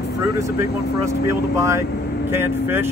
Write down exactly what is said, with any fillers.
Fruit is a big one for us to be able to buy, canned fish.